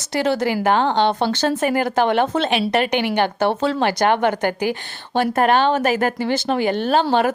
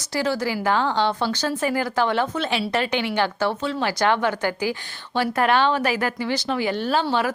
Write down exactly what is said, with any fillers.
ಇರೋದ್ರಿಂದ functions ಏನಿರ್ತಾವಲ್ಲ full entertaining ಆಗ್ತಾವೆ, full ಮಜಾ ಬರ್ತೈತಿ. ಒಂಥರ ಒಂದು ಐದು ಹತ್ತು ನಿಮಿಷ ನಾವು ಎಲ್ಲ ಮರೆತು